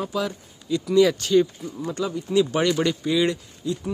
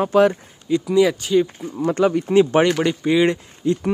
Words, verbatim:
यहाँ पर इतनी अच्छी मतलब इतनी बड़े बड़े पेड़, इतनी